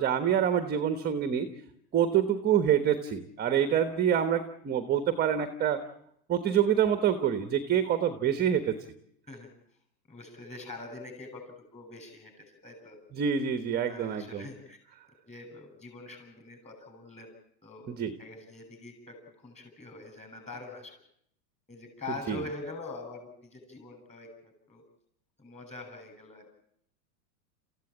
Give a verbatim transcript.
যে আমি আর আমার জীবনসঙ্গিনী কতটুকু হেঁটেছি। আর এইটা দিয়ে আমরা ম বলতে পারেন একটা প্রতিযোগিতার মতো করি যে কে কত বেশি হেঁটেছি। বুঝতে যে সারাদিনে কে কতটুকু বেশি হেঁটেছে, তাই তো? জি, জি, জি। আ একদম, একদম। আসলে যে ব জীবন সঙ্গিনীর কথা বললেন, তো জি। দেখা গেছে এদিকে একটু, একটু খুনসুটিও হয়ে যায় না? দারুণ আসলে। এই যে জি। কাজও হয়ে গেল, আবার নিজের জীবনটাও একটু, একটু মজা হয়ে গেল আরকি।